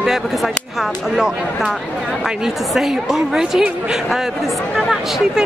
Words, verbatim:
bit because I do have a lot that I need to say already uh, because I've actually been